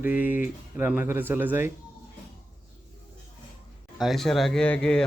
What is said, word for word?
রান্না করে চলে যাই। আয়েশার আগে আগে